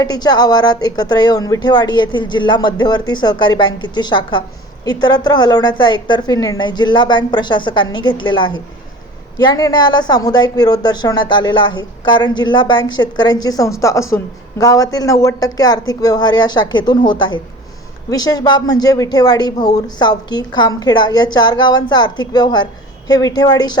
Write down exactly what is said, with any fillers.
सोसायटीच्या आवारात एकत्र येऊन विठेवाडी येथील जिल्हा मध्यवर्ती सहकारी बँकेची शाखा इतरत्र हलवण्याचा एकतर्फी निर्णय जिल्हा बँक प्रशासकांनी घेतलेला आहे। या निर्णयाला सामुदायिक विरोध दर्शवण्यात आलेला आहे, कारण जिल्हा बँक शेतकऱ्यांची संस्था असून गावातील नव्वद टक्के आर्थिक व्यवहार या शाखेतून होत आहेत। विशेष बाब म्हणजे विठेवाडी, भौर, सावकी, खामखेडा या चार गावांचा आर्थिक व्यवहार हे विठेवाडी